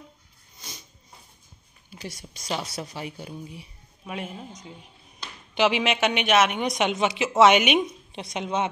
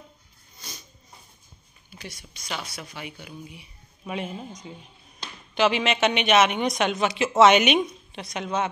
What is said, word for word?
फिर सब साफ़ सफाई करूँगी, बड़े हैं ना इसलिए। तो अभी मैं करने जा रही हूँ सलवा की ऑयलिंग। तो सलवा